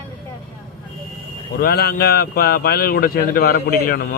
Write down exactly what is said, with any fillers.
ஒருவேளை அங்க பயல்கள் கூட சேர்ந்துட்டு வர பிடிக்கலையோ நம்ம